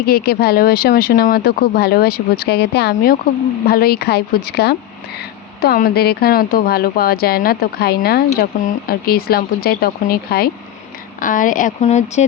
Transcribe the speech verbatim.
কে কে ভালোবাসে আমার সোনা মা তো খুব ভালোবাসে ফুচকা খেতে, আমিও খুব ভালোই খাই ফুচকা। তো আমাদের এখানে অত ভালো পাওয়া যায় না, তো খাই না, যখন আর কি ইসলামপুর যাই তখনই খাই। আর এখন হচ্ছে